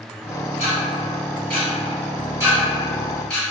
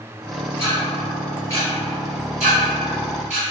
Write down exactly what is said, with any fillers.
(no speech)